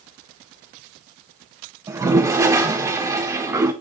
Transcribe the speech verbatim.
(no speech)